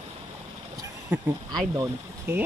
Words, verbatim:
I don't care.